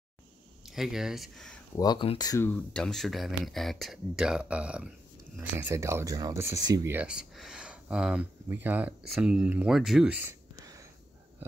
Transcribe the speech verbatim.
Hey guys, welcome to dumpster diving at the, um, I was gonna say Dollar General. This is C V S. Um, we got some more juice.